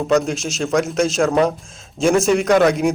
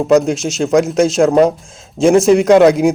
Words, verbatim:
उपाध्यक्ष शेफालीताई शर्मा, जनसेविका रागिनी